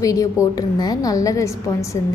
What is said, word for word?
Video போட்டிருந்தேன். நல்ல response